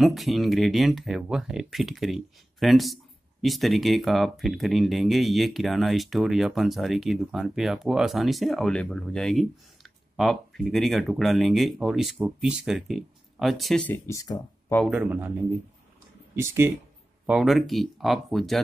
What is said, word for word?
मुख्य इंग्रेडिएंट है वह है फिटकरी। फ्रेंड्स, इस तरीके का आप फिटकरी लेंगे, ये किराना स्टोर या पंसारी की दुकान पे आपको आसानी से अवेलेबल हो जाएगी। आप फिटकरी का टुकड़ा लेंगे और इसको पीस करके अच्छे से इसका पाउडर बना लेंगे। इसके पाउडर की आपको ज़्यादा